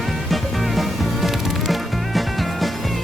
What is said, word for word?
(no speech)